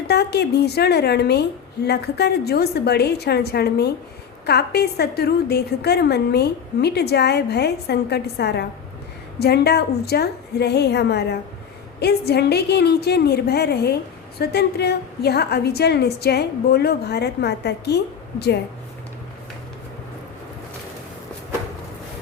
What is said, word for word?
के भीषण रण में लखकर जोश बड़े क्षण क्षण में, कापे शत्रु देखकर मन में, मिट जाए भय संकट सारा, झंडा ऊंचा रहे हमारा। इस झंडे के नीचे निर्भय रहे, स्वतंत्र यह अविचल निश्चय, बोलो भारत माता की जय।